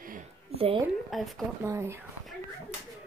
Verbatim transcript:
Then I've got my